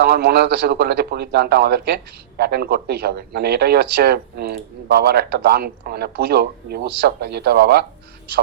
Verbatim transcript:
আমার মনে হতে শুরু করলো যে পুরীর দানটা আমাদেরকে অ্যাটেন্ড করতেই হবে, মানে এটাই হচ্ছে বাবার একটা দান, মানে পুজো যে উৎসবটা যেটা বাবা